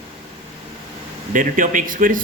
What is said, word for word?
Derivative of x square is